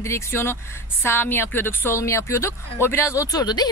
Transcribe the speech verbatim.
Direksiyonu sağ mı yapıyorduk, sol mu yapıyorduk? Evet. O biraz oturdu değil mi?